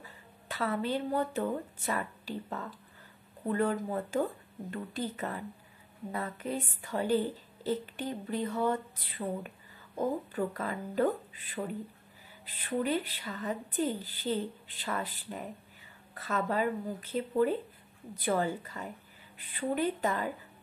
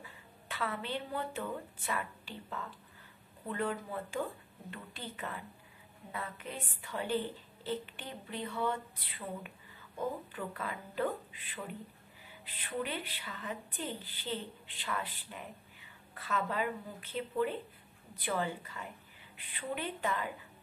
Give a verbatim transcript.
থামের মতো চারটি পা, কুলোর মতো দুটি কান, নাকের স্থলে একটি বৃহৎ সুর ও প্রকাণ্ড শরীর। সুরের সাহায্যেই সে শ্বাস নেয়, খাবার মুখে পড়ে জল খায়। সুরে তার